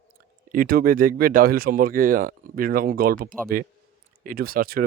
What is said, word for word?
ইউটিউবে দেখবে ডাউহিল সম্পর্কে বিভিন্ন রকম গল্প পাবে। ইউটিউব সার্চ করে